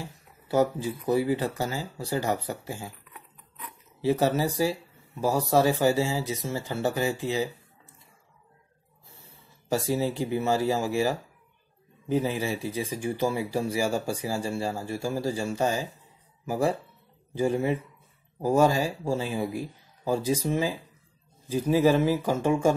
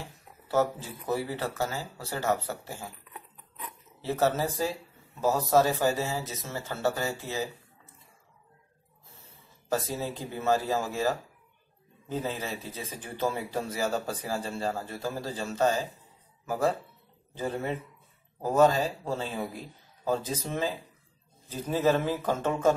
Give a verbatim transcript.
तो आप कोई भी ढक्कन है उसे ढाँप सकते हैं। ये करने से बहुत सारे फायदे हैं, जिसमें ठंडक रहती है, पसीने की बीमारियां वगैरह भी नहीं रहती, जैसे जूतों में एकदम ज़्यादा पसीना जम जाना। जूतों में तो जमता है मगर जो लिमिट ओवर है वो नहीं होगी। और जिसमें जितनी गर्मी कंट्रोल कर